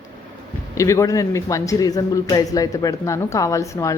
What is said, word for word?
ఇవి కూడా నేను మీకు మంచి రీజనబుల్ ప్రైస్లో అయితే పెడుతున్నాను. కావాల్సిన వాళ్ళు